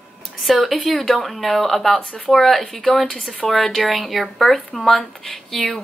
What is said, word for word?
So if you don't know about Sephora, if you go into Sephora during your birth month, you